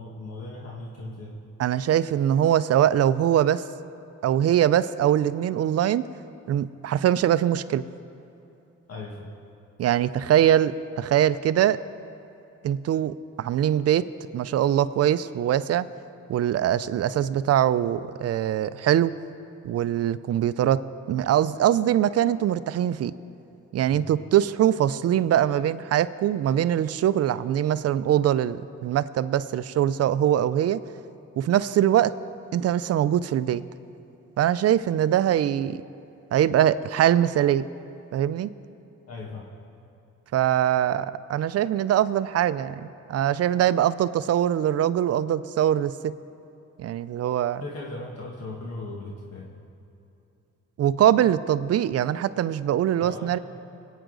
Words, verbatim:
انا شايف ان هو سواء لو هو بس او هي بس او الاتنين اونلاين حرفيا مش هيبقى فيه مشكله. ايوه يعني تخيل تخيل كده انتوا عاملين بيت ما شاء الله كويس وواسع والاساس بتاعه حلو والكمبيوترات، قصدي المكان انتوا مرتاحين فيه، يعني انتوا بتصحوا فاصلين بقى ما بين حياتكم ما بين الشغل، عاملين مثلا اوضه للمكتب بس للشغل سواء هو او هي، وفي نفس الوقت انت لسه موجود في البيت. فانا شايف ان ده هي... هيبقى الحياه المثاليه، فاهمني؟ ايوه فانا شايف ان ده افضل حاجه، يعني انا شايف ان ده هيبقى افضل تصور للراجل وافضل تصور للست، يعني اللي هو فكرة زي ما انت قلت هو كله للاتفاق وقابل للتطبيق. يعني انا حتى مش بقول اللي هو سيناريو